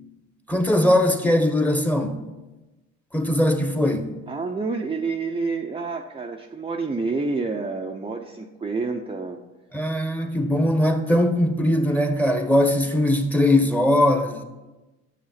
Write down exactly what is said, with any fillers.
Quantas horas que é de duração? Quantas horas que foi? Ah, não, ele, ele, ele- ah, cara, acho que uma hora e meia, uma hora e cinquenta. Ah, que bom, não é tão comprido, né, cara? Igual esses filmes de três horas.